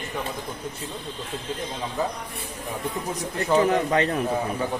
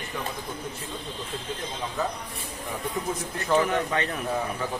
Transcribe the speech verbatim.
আমাদের তথ্য ছিল, তথ্য থেকে এবং আমরা তথ্য প্রযুক্তি সহায়তায় আমরা